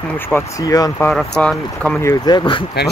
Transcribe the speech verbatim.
Spazieren, Fahrradfahren kann man hier sehr gut.